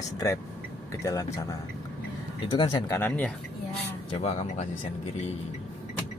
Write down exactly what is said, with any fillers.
stripe ke jalan sana. Itu kan sen kanan ya? Iya. Coba kamu kasih sen kiri.